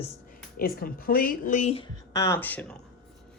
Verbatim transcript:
It's completely optional.